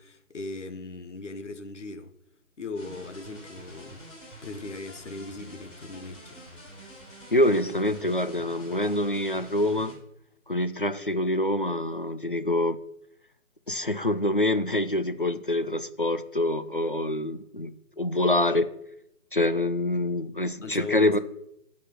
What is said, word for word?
e mm, vieni preso in giro. Io ad esempio preferirei essere invisibile in quei momenti. Io onestamente, guarda, muovendomi a Roma, con il traffico di Roma, ti dico, secondo me è meglio tipo il teletrasporto o, o volare, cioè mm, onest- Non ci avevo cercare... pensato.